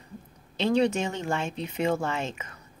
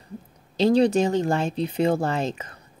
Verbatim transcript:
in your daily life you feel like